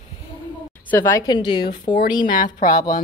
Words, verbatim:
So if I can do forty math problems